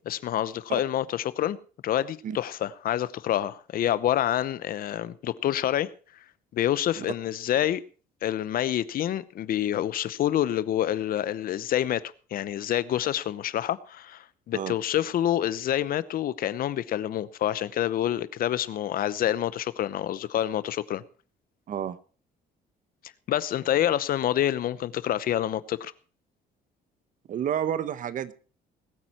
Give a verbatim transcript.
اسمها أصدقاء الموتى شكرا. الرواية دي م. تحفة، عايزك تقرأها. هي عبارة عن آه، دكتور شرعي بيوصف ان ازاي الميتين بيوصفوا له اللي جوا ال- ال- ازاي ماتوا، يعني ازاي الجثث في المشرحة اه بتوصف له ازاي ماتوا وكأنهم بيكلموه. فعشان كده بيقول الكتاب اسمه أعزائي الموتى شكرا أو أصدقاء الموتى شكرا. اه بس انت ايه اصلا المواضيع اللي ممكن تقرأ فيها لما بتقرأ؟ اللي هو برضه حاجات